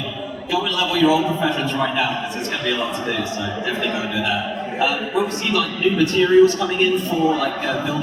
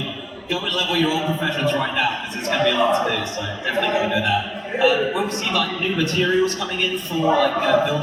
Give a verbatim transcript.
go and level your own professions right now, because it's going to be a lot to do, so definitely go and do that. Uh, we'll see like new materials coming in for like uh, building